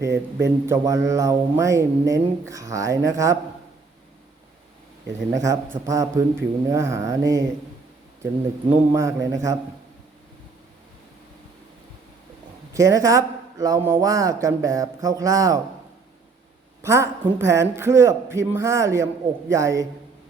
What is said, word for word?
เพจเบญจวรรณเราไม่เน้นขายนะครับเห็นนะครับสภาพพื้นผิวเนื้อหานี่จะหนึบนุ่มมากเลยนะครับโอเคนะครับเรามาว่ากันแบบคร่าวๆพระขุนแผนเคลือบพิมพ์ห้าเหลี่ยมอกใหญ่